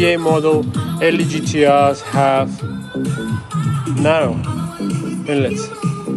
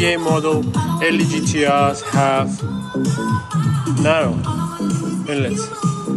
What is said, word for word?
A model L G T Rs have narrow inlets.